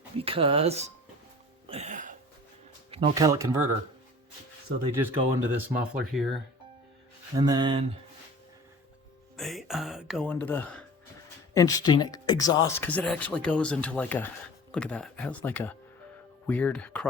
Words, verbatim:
because there's no Kellett converter. So they just go into this muffler here, and then they uh, go into the interesting exhaust, because it actually goes into like a, look at that, it has like a weird cross.